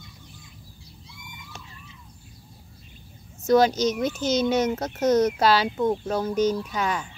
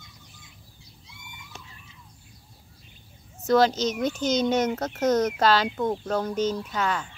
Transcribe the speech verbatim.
ส่วนอีกวิธีหนึ่งก็คือการปลูกลงดินค่ะ